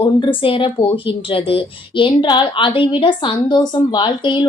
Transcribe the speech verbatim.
ஒன்று சேர போகின்றது என்றால் அதைவிட சந்தோஷம் வாழ்க்கையில்